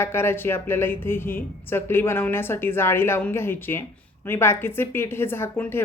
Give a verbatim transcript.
आकाराची आपल्याला इथे ही चकली बनवण्यासाठी जाळी लावून घ्यायची आहे आणि बाकीचे पीठ हे झाकून ठेव